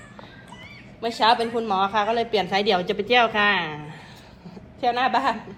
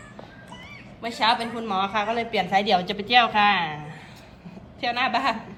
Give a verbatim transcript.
เมื่อเช้าเป็นคุณหมอค่ะก็เลยเปลี่ยนสายเดี่ยวจะไปเที่ยวค่ะเที่ยวหน้าบ้าน